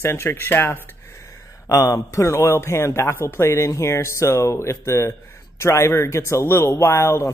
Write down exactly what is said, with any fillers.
eccentric shaft. Um, put an oil pan baffle plate in here, so if the driver gets a little wild on